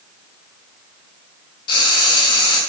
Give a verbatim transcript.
(no speech)